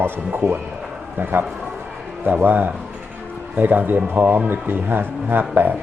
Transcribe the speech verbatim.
พอสมควรนะครับแต่ว่าในการเตรียมพร้อมในปีห้าแปด